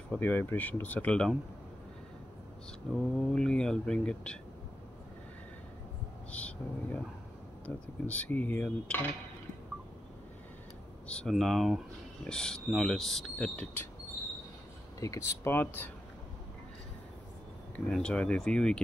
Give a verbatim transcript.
for the vibration to settle down. Slowly I'll bring it. So yeah, that you can see here on the top. So now, yes, now let's let it take its path. You can enjoy the view. You can